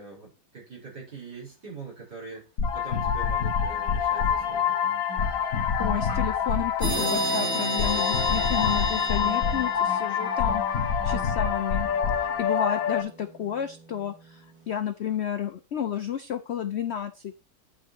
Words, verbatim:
Э, вот какие-то такие есть стимулы, которые потом тебе могут э, мешать заснуть, например? Ой, с телефоном тоже большая проблема. Действительно могу залипнуть и сижу там часами. И бывает даже такое, что я, например, ну, ложусь около двенадцати.